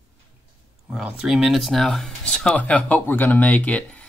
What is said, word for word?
We're on three minutes now, so I hope we're gonna make it.